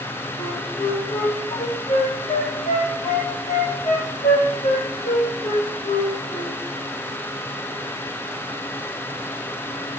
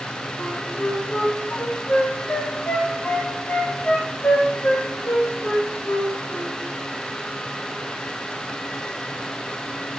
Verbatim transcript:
(no speech)